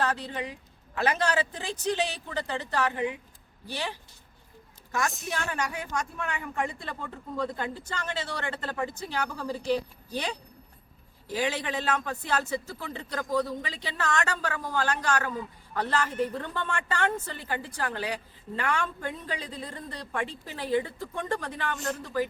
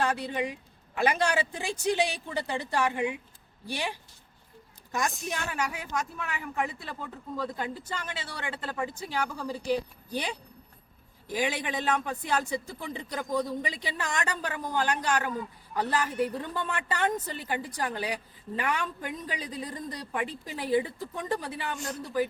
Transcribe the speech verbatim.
தடுத்தாதீர்கள். அலங்கார திரைச்சீலையை கூட தடுத்தார்கள். ஏன்? காஸ்ட்லியான நகையை பாத்திமா நாயகம் கழுத்துல போட்டிருக்கும் போது கண்டிச்சாங்கன்னு ஏதோ ஒரு இடத்துல படிச்ச ஞாபகம் இருக்கே. ஏன்? ஏழைகள் எல்லாம் பசியால் செத்து கொண்டிருக்கிற போது உங்களுக்கு என்ன ஆடம்பரமும் அலங்காரமும், அல்லாஹ் இதை விரும்ப மாட்டான்னு சொல்லி கண்டிச்சாங்களே. நாம் பெண்கள் இதிலிருந்து படிப்பினை எடுத்துக்கொண்டு மதினாவிலிருந்து போயிட்டு